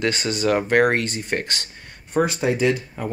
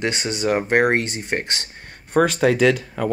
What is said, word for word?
This is a very easy fix. First I did, I